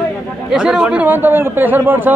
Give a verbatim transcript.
यसरी उभिनु भने तपाईको प्रेसर बढ्छ।